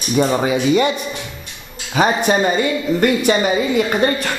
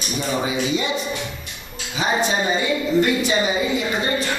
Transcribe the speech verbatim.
ديال الرياضيات. هاد التمارين من بين التمارين اللي يقدر